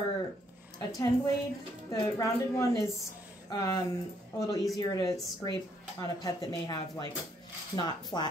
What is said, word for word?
For a ten blade, the rounded one is um, a little easier to scrape on a pet that may have like not flat